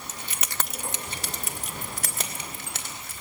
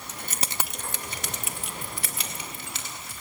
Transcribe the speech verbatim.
(no speech)